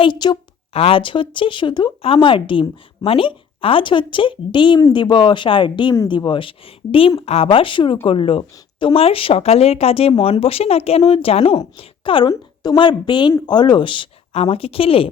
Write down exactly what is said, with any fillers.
এই চুপ, আজ হচ্ছে শুধু আমার ডিম, মানে আজ হচ্ছে ডিম দিবস আর ডিম দিবস। ডিম আবার শুরু করলো। তোমার সকালের কাজে মন বসে না কেন জানো? কারণ তোমার ব্রেন অলস। আমাকে খেলে